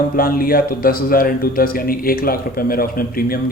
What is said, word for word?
plan लिया तो दस हज़ार इंटू दस यानी एक लाख रुपए मेरा उसमें प्रीमियम